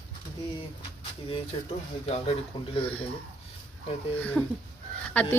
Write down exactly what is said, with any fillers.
ఇది ఇదే చెట్టు ఇది ఆల్రెడీ కుండీలో పెరిగింది అయితే